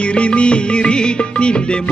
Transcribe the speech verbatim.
നീറി നീറി നിന്റെ